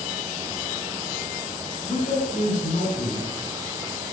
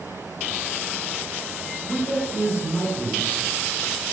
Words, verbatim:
Twitter is blocking.